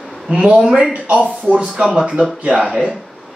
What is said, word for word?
Moment of force का मतलब क्या है?